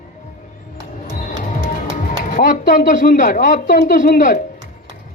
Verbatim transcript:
অত্যন্ত সুন্দর, অত্যন্ত সুন্দর।